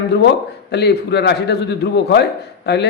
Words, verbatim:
ধ্রুবক, তাহলে এই পুরো রাশিটা যদি ধ্রুবক হয় তাহলে